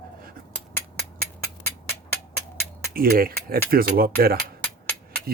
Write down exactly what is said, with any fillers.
Yeah, that feels a lot better.